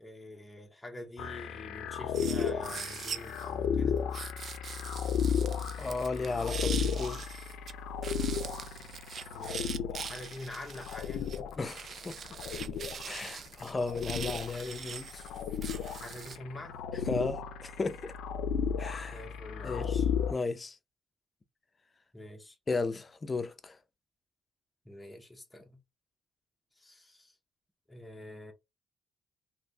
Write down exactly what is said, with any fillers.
آآ الحاجة دي بنشيل فيها هدوم أو كده؟ آه، ليها علاقة بالهدوم. ماشي، الحاجة دي بنعلّق عليها الهدوم؟ آه، بنعلّق عليها الهدوم. الحاجة دي شماعة؟ آه. زي الفل يا باشا. ماشي، nice. ماشي. يالّا دورك. ماشي استنى. آآ